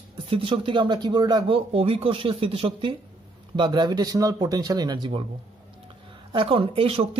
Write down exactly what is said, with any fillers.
স্থিতিশক্তিকে আমরা কি বলে ডাকবো? অভিকর্ষীয় স্থিতিশক্তি বা গ্র্যাভিটেশনাল পোটেনশিয়াল এনার্জি বলবো। এখন এই শক্তি